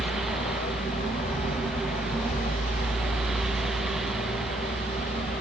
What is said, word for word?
(no speech)